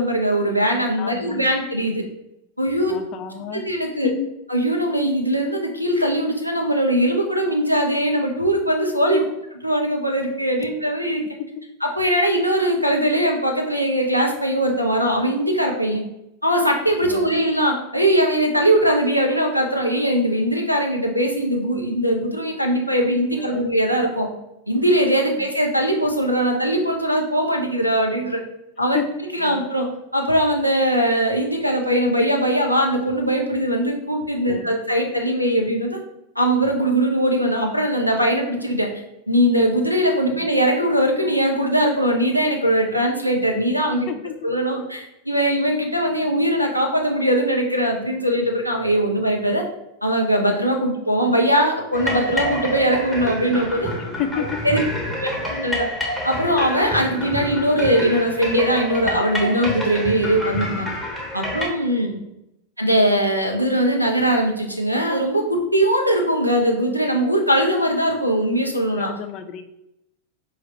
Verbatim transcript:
பாருங்க ஒரு வேன் அந்த மாரி ஒரு ஆமா. வேன் தெரியுது. ஐயோ! ஆஹா! புரியுது எனக்கு. ஐயோ! நம்ம இதுலருந்து அது கீழ தள்ளி விட்டுச்சுன்னா, நம்மளோட எலும்பு கூட மிஞ்சாதே! நம்ம டூருக்கு வந்து சோலி முடிச்சு விட்டுருவானுங்க போல இருக்கு. அப்டின்ற மாரி இருக்கு. அப்போ என்னன்னா இன்னொரு கழுதையில என் பக்கத்துல எங்க கிளாஸ் பையன் ஒருத்தன் வரான். அவன் ஹிந்திக்கார பையன். அவன் சட்டைய பிடிச்சு ஒரே ஓ! இழுலாம். "ஏய் அவன் என்ன தள்ளி விட்டுறாதடி" அப்படின்னு அவன் கத்துறான். ஏய் இந்த ஹிந்திக்காரன் கிட்ட பேசி இந்த கு இந்த குதிரையும் கண்டிப்பா எப்படி ஹிந்தி கலந்த குதிரையா தான் இருக்கும். ஹிந்தியில எதையாவது பேசி அத தள்ளி போ சொல்லுடா. நான் தள்ளி போன்னு சொன்னா அது போ மாட்டேங்குதுடா அப்படின்றேன். அவன் சிரிக்கிறான் அப்புறம். அப்புறம் அந்த ஹிந்திக்கார பையன் பையா பையா வா அந்த பொண்ணு பயப்படுது வந்து கூப்பிட்டு இந்த ச சைடு தள்ளி வை அப்படின்னதும், அவன் பாரு குடு குடுன்னு ஓடி வந்தான். அப்புறம் அந்த அந்த பையன பிடிச்சுக்கிட்டேன். நீ இந்த குதிரையில கொண்டு போய் என்ன இறக்கி விடுற வரைக்கும் நீ என் கூட தான் இருக்கணும். நீ தான் எனக்கு டிரான்ஸ்லேட்டர். நீ தான் அவன்கிட்ட போய் சொல்லணும். இவன் இவன் கிட்ட வந்து என் உயிர நான் காப்பாத்த முடியாதுன்னு நெனைக்கிறேன் அப்படின்னு சொல்லிட்ட பிறகு அவன் ஏய் ஒண்ணும் பயப்படாத. அவன் அங்க பத்திரமா கூட்டிட்டு போவான். பையா பொண்ண பத்திரமா கூட்டிட்டு போய் இறக்கி விடணும் அப்படின்னபோது, சரி அப்புறம் அவன் அதுக்கு பின்னாடி இன்னொரு என்னோட ஃப்ரெண்டே தான் இன்னொரு அவன் இன்னொரு குதிரையில ஏறி உட்காந்துருந்தான். அப்புறம் அந்த குதிரை வந்து நகர ஆரம்பிச்சுருச்சுங்க. அது ரொம்ப குட்டியோண்டு இருக்குங்க அந்த குதிரை. நம்ம ஊர் கழுத மாரி தான் இருக்கும் உண்மைய சொல்லணும்னா. கழுத மாதிரி.